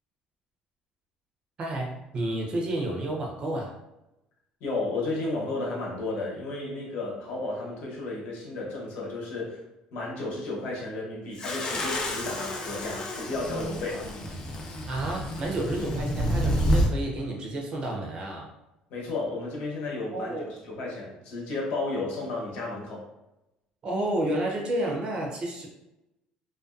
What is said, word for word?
嗨，你最近有没有网购啊？有，我最近网购的还蛮多的，因为那个淘宝他们推出了一个新的政策，就是满九十九块钱人民币，它就可以直接给你打个折，这样不必要交邮费了。啊，满九十九块钱，他就直接可以给你直接送到门啊！没错，我们这边现在有满九十哦九块钱直接包邮送到你家门口。哦，原来是这样，那其实